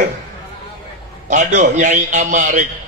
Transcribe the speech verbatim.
Aduh, Nyai Amarik